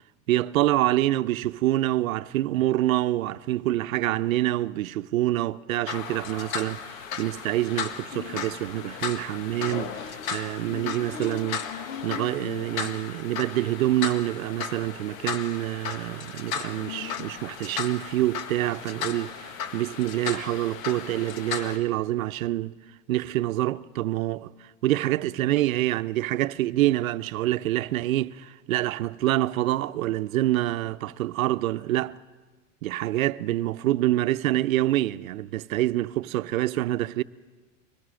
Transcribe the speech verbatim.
بيطلعوا علينا وبيشوفونا وعارفين امورنا وعارفين كل حاجة عننا وبيشوفونا وبتاع. عشان كده احنا مثلا بنستعيذ من الخبث والخبائث واحنا داخلين الحمام. اما نيجي مثلا نغي... يعني نبدل هدومنا ونبقى مثلا في مكان نبقى مش مش محتشمين فيه وبتاع، فنقول بسم الله لا حول ولا قوة الا بالله العلي العظيم عشان نخفي نظره. طب ما هو ودي حاجات اسلامية ايه يعني، دي حاجات في ايدينا بقى. مش هقول لك اللي احنا ايه، لا ده احنا طلعنا فضاء ولا نزلنا تحت الارض ولا لا، دي حاجات المفروض بنمارسها يوميا. يعني بنستعيذ من الخبث والخبائث واحنا داخلين